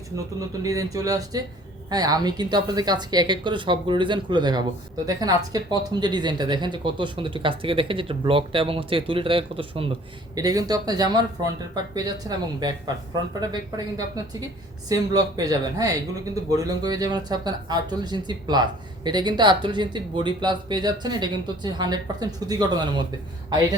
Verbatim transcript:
কিছু নতুন নতুন ডিজাইন চলে আসছে। হ্যাঁ, আমি কিন্তু আপনাদেরকে আজকে এক এক করে সবগুলো ডিজাইন খুলে দেখাবো। তো দেখেন আজকের প্রথম যে ডিজাইনটা দেখেন যে কত সুন্দর, একটু কাছ থেকে দেখেন যেটা ব্লকটা এবং হচ্ছে তুলিটা দেখেন কত সুন্দর। এটা কিন্তু আপনার জামার ফ্রন্টের পার্ট পেয়ে যাচ্ছেন এবং ব্যাক পার্ট, ফ্রন্ট পার্ট আর ব্যাক পার্টে কিন্তু আপনার হচ্ছে কি সেম ব্লক পেয়ে যাবেন। হ্যাঁ, এগুলো কিন্তু বডি লং পেয়ে যাবেন হচ্ছে আপনার আটচল্লিশ ইঞ্চি প্লাস। এটা কিন্তু আটচল্লিশ ইঞ্চি বডি প্লাস পেয়ে যাচ্ছেন। এটা কিন্তু হচ্ছে হান্ড্রেড পার্সেন্ট সুতি কটনের মধ্যে। আর এটা